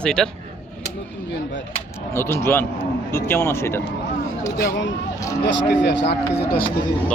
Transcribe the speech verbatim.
এটার নতুন জোয়ান ভাই, নতুন জোয়ান দুধ কেমন আছে এটার? দুধ এখন দশ কেজি আছে, আট কেজি দশ কেজি।